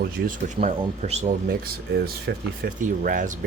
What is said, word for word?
juice, which my own personal mix is fifty fifty raspberry